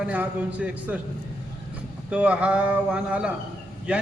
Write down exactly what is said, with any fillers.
आणि हा दोनशे एकसष्ट तो हा वाहन आला.